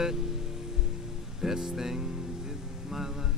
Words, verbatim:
Best thing in my life.